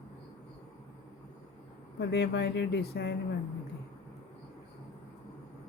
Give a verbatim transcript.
അതേമാതിരി ഡിസൈൻ വന്നില്ലേ.